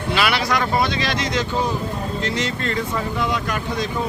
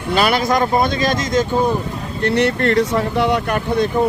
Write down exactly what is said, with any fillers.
ਨਾਨਕਸਰ ਪਹੁੰਚ ਗਿਆ ਜੀ। ਦੇਖੋ ਕਿੰਨੀ ਭੀੜ, ਸੰਗਤਾਂ ਦਾ ਇਕੱਠ ਦੇਖੋ।